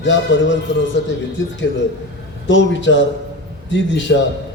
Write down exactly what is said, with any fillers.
ज्या परिवर्तनासाठी व्यतीत केलं तो विचार ती दिशा